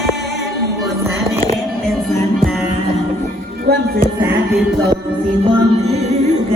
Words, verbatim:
บนสาเด็กเป็นสันตาความศึกษาติดตกสีมองคือ